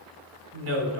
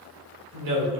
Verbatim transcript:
No.